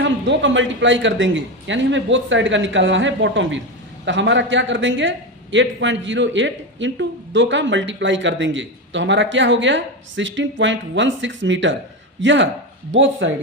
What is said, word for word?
हम दो का मल्टीप्लाई कर देंगे, यानी हमें बोथ साइड का निकालना है बॉटम विड्थ, तो हमारा क्या कर देंगे आठ पॉइंट ज़ीरो आठ इंटू दो का मल्टीप्लाई कर देंगे, तो हमारा क्या हो गया सोलह पॉइंट एक छह मीटर, यह बोथ साइड